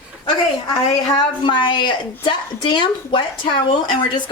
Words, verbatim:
Okay, I have my damp wet towel and we're just